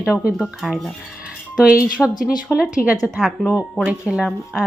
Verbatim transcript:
এটাও কিন্তু খায় না। তো এই সব জিনিস হলে ঠিক আছে থাকলো, করে খেলাম। আর